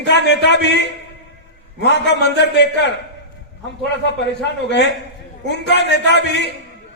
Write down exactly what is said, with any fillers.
का नेता भी वहां का मंजर देखकर हम थोड़ा सा परेशान हो गए। उनका नेता भी